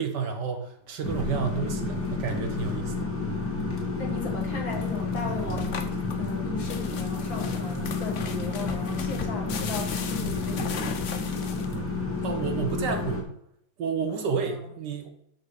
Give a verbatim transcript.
地方，然后吃各种各样的东西的，感觉挺有意思的。那你怎么看待这种大胃王可能录视频，然后上传一个旅游的，然后线下不知道是不是？哦，我我不在乎，我我无所谓。你